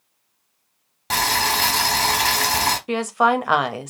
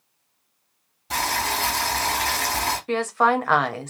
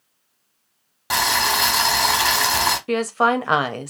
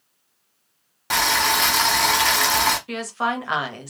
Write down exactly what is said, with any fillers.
She has fine eyes.